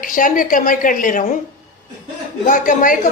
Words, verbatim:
शान भी कमाई कर ले रहा हूँ, कमाई को